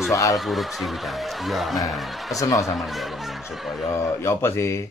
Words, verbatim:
soal purut cinta. Iya. Nah, keseno sama dia supaya ya apa sih?